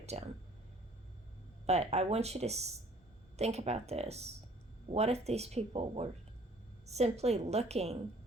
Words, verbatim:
victim. But I want you to think about this. What if these people were simply looking